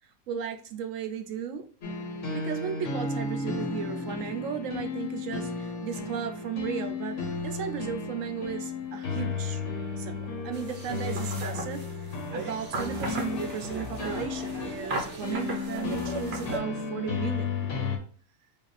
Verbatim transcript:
we liked the way they do. Because when people outside Brazil hear Flamengo, they might think it's just this club from Rio, but inside Brazil, Flamengo is a huge symbol. I mean, the fan base is massive. About twenty percent of the Brazilian population is Flamengo fan, which is about forty million.